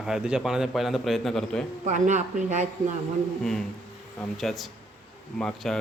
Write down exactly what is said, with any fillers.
हळदीच्या पानाचा पहिल्यांदा प्रयत्न करतोय. पानं आपली आहेत ना म्हणून आमच्याच मागच्या